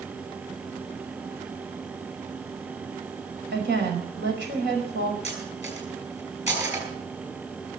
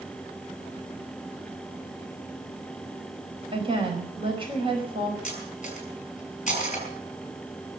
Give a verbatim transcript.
Again, let your head fall